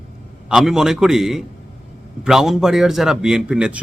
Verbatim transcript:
আমি মনে করি ব্রাহ্মণবাড়িয়ার যারা বিএনপি নেতৃত্ব